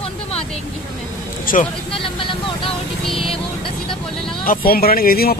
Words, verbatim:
Phone पे मार देंगी हमें। अच्छा। और इतना लंबा लंबा उल्टा ओटीपी है वो उल्टा सीधा बोलने लगा। आप फॉर्म भराने गई थी?